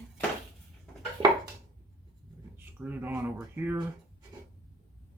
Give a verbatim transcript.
Screw it on over here.